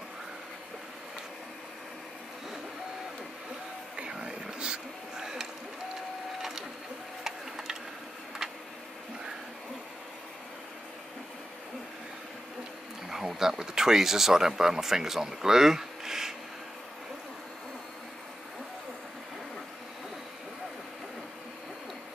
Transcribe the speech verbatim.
Okay, let's... hold that with the tweezers so I don't burn my fingers on the glue.